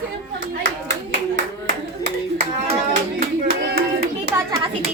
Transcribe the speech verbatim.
Tito at saka si